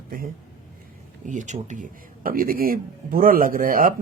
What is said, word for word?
हैं, ये छोटी है। अब ये देखिए बुरा लग रहा है, आप